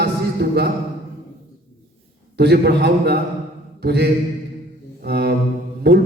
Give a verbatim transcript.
आशीष दूंगा, तुझे बढ़ाऊंगा, तुझे आ, मूल